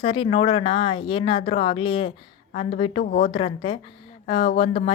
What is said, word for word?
ಸರಿ ನೋಡೋಣ ಏನಾದರೂ ಆಗಲಿ ಅಂದ್ಬಿಟ್ಟು ಹೋದ್ರಂತೆ. ಒಂದು